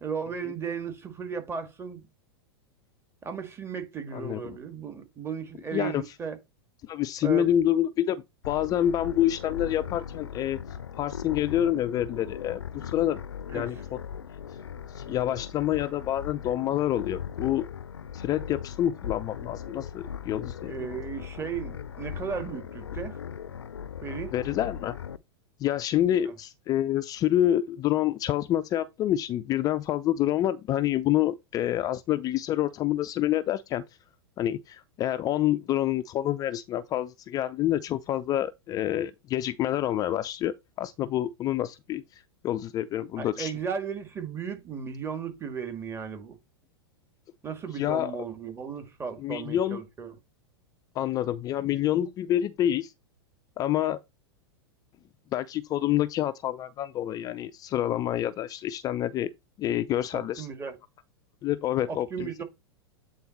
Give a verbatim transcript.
Ya da o verinin değerini sıfır yaparsın. Ama silmek de güzel Anladım. olabilir. Bunun, bunun için Yani elverişte tabii e, silmediğim durumda bir de bazen ben bu işlemleri yaparken e, parsing ediyorum ya verileri. E, bu sırada yani kod yavaşlama ya da bazen donmalar oluyor. Bu thread yapısı mı kullanmam lazım? Nasıl yol izleyeyim? e, şey ne kadar büyüklükte veri? Veriler mi? Ya şimdi e, sürü drone çalışması yaptığım için birden fazla drone var. Hani bunu e, aslında bilgisayar ortamında simüle ederken hani eğer on drone'un konum verisinden fazlası geldiğinde çok fazla e, gecikmeler olmaya başlıyor. Aslında bu bunu nasıl bir yol izleyebilirim bunu Yani da düşünüyorum. Excel verisi büyük mü? Milyonluk bir veri mi yani bu? Nasıl bir Ya donma oluyor? Onu sor- sormaya milyon çalışıyorum. anladım. Ya milyonluk bir veri değil ama belki kodumdaki hatalardan dolayı yani sıralama ya da işte işlemleri e, görselleştirebilir. Optimize. Evet, optimize. Optimize.